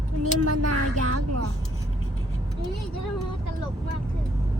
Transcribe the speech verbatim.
อันนี้มะนาวยักษ์เหรอนี่จะทำให้ตลกมากขึ้น